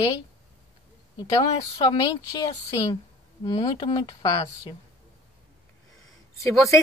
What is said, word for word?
Ok? Então é somente assim, muito, muito fácil. Se vocês